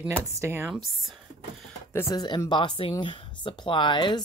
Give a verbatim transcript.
Magnet stamps. This is Embossing Supplies.